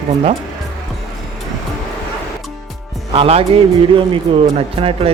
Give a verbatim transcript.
అలాగే వీడియో మీకు నచ్చినట్లయితే